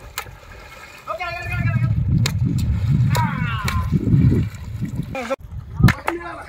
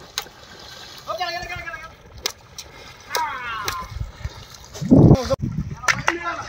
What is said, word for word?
Oke,